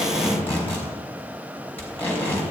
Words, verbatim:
(no speech)